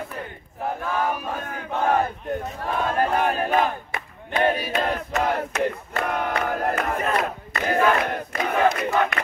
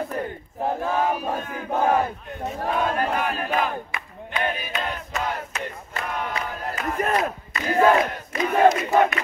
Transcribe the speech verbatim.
Salam Zanzibar, salam la la la, मेरी देशवासी, la la la,